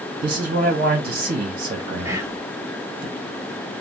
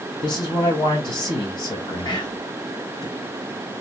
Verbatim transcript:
This is what I wanted to see, said Graham.